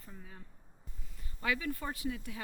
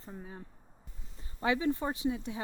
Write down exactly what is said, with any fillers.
from them. Well, I've been fortunate to have